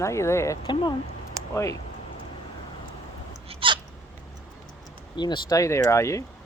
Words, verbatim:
Nadie there. Come on. Wait. You're going to stay there, are you?